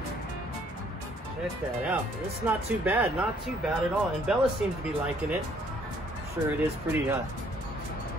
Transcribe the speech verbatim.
Check that out. It's not too bad, not too bad at all. And Bella seems to be liking it. Sure, it is pretty uh,